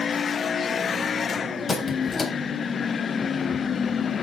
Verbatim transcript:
(no speech)